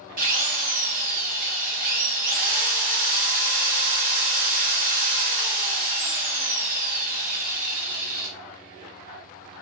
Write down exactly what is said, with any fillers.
(no speech)